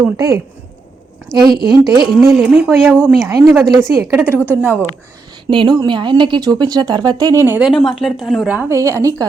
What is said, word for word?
ఉంటే, ఏ ఏంటే ఇన్నేళ్ళు ఏమైపోయావు, మీ ఆయన్ని వదిలేసి ఎక్కడ తిరుగుతున్నావు, నేను మీ ఆయన్నకి చూపించిన తర్వాతే నేను ఏదైనా మాట్లాడతాను రావే అని